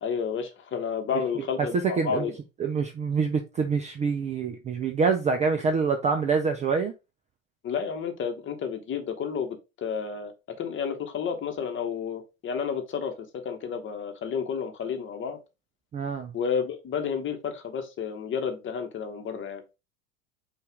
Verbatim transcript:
أيوه يا باشا أنا مش باعمل الخلطة دي بيحسسك مع إن بعض. مش مش مش بت مش بي مش بيجزّع كده بيخلّي الطعم لاذع شوية؟ لأ يا عم أنت أنت بتجيب ده كله وبت أكن يعني في الخلاط مثلًا أو يعني أنا باتصرّف في السكن كده باخلّيهم كلّهم خليط مع بعض، آه. وب بادهن بيه الفرخة بس مجرد دهان كده من برّه يعني.